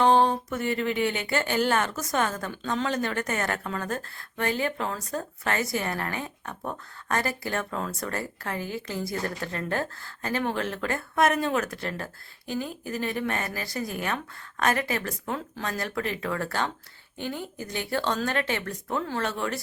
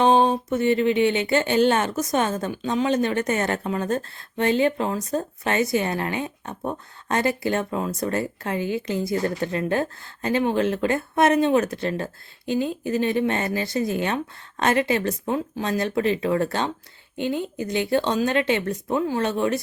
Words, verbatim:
പുതിയൊരു വീഡിയോയിലേക്ക് എല്ലാവർക്കും സ്വാഗതം. നമ്മൾ ഇന്നിവിടെ തയ്യാറാക്കാൻ പോണത് വലിയ പ്രോൺസ് ഫ്രൈ ചെയ്യാനാണ്. അപ്പോൾ അര കിലോ പ്രോൺസ് ഇവിടെ കഴുകി ക്ലീൻ ചെയ്തെടുത്തിട്ടുണ്ട്. അതിൻ്റെ മുകളിൽ കൂടെ വരഞ്ഞു കൊടുത്തിട്ടുണ്ട്. ഇനി ഇതിനൊരു മാരിനേഷൻ ചെയ്യാം. അര ടേബിൾ സ്പൂൺ മഞ്ഞൾപ്പൊടി ഇട്ട് കൊടുക്കാം. ഇനി ഇതിലേക്ക് ഒന്നര ടേബിൾ സ്പൂൺ മുളക് പൊടി